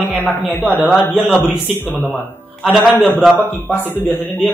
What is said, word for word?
Yang enaknya itu adalah dia nggak berisik teman-teman. Ada kan beberapa kipas itu biasanya dia